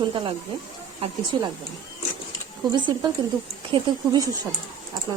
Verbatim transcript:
ঘন্টা লাগবে, আর কিছু লাগবে না। খুবই সিম্পল কিন্তু খেতে খুবই সুস্বাদু। আপনার